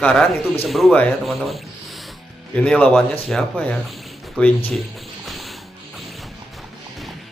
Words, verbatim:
Sekarang itu bisa berubah ya teman-teman. Ini lawannya siapa ya? Kelinci.